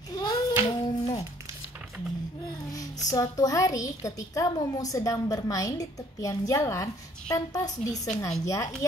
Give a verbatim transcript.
Momo. Hmm. Suatu hari ketika Momo sedang bermain di tepian jalan, tanpa disengaja ia